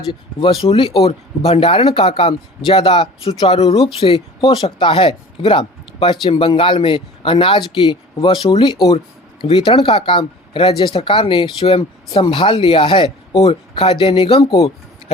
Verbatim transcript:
वसूली और भंडारण का काम ज़्यादा सुचारू रूप से हो सकता है। ग्राम पश्चिम बंगाल में अनाज की वसूली और वितरण का काम राज्य सरकार ने स्वयं संभाल लिया है और खाद्य निगम को